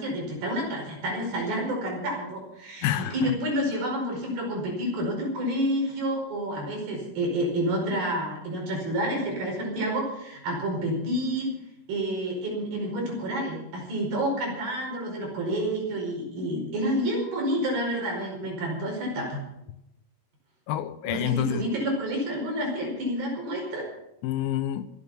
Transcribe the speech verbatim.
de entregar una clase, estar ensayando, cantando, y después nos llevaban, por ejemplo, a competir con otros colegios o a veces eh, eh, en, otra, en otras ciudades cerca de Santiago a competir eh, en, en encuentros corales, así todos cantando los de los colegios y, y era bien bonito, la verdad, me, me encantó esa etapa. Oh, No eh, sé si entonces, tuviste en los colegios alguna así actividad como esta. mm,